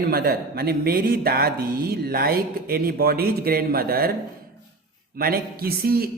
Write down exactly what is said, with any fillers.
mother माने मेरी दादी लाइक एनीबॉडीज ग्रैंडमदर माने किसी